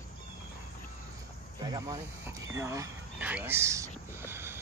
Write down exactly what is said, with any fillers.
I got money? No. Nice.